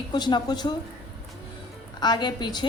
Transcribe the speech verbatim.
कुछ ना कुछ आगे पीछे